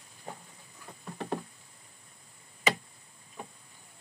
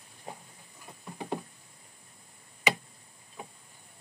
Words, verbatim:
(no speech)